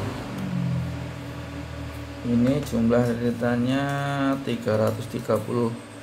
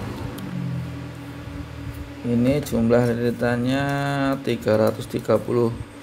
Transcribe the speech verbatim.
Ini jumlah deretannya tiga ratus tiga puluh